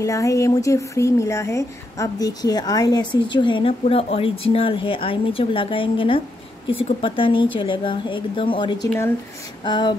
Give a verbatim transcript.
मिला है, ये मुझे फ्री मिला है। आप देखिए आई लैशेस जो है ना पूरा ओरिजिनल है, आई में जब लगाएंगे ना किसी को पता नहीं चलेगा, एकदम ओरिजिनल